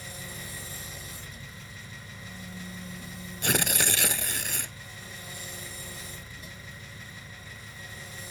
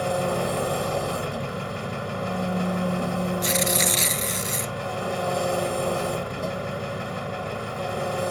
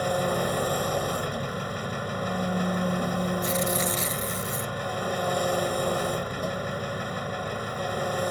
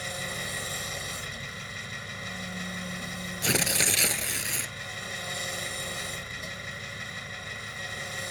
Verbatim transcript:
(no speech)